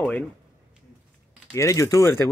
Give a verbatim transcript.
Bueno, y eres youtuber, te